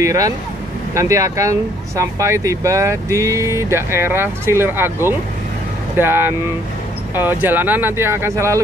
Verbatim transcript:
Nanti akan sampai tiba di daerah Ciler Agung dan uh, jalanan nanti yang akan saya lalui